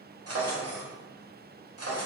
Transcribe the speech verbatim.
(no speech)